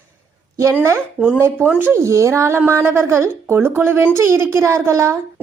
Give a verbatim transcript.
என்ன, உன்னை போன்று ஏராளமானவர்கள் கொழு கொழுவென்று இருக்கிறார்களா?